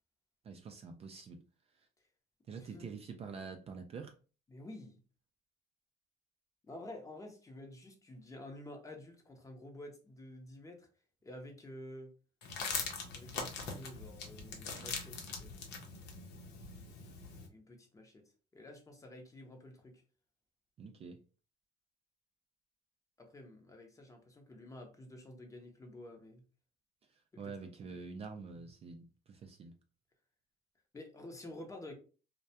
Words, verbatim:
Ouais, je pense que c'est impossible. Déjà, t'es Feu. terrifié par la, par la peur. Mais oui. Mais En vrai, en vrai, si tu veux être juste, tu dis un humain adulte contre un gros boîte de dix mètres et avec, euh, avec un couteau, genre euh, ou une machette peut-être. Une petite machette. Et là, je pense que ça rééquilibre un peu le truc. Ok. Après, m- avec ça, j'ai l'impression que l'humain a plus de chances de gagner que le boa, mais, mais Ouais, peut-être avec pas. euh, une arme, euh, c'est plus facile. Mais re- si on repart de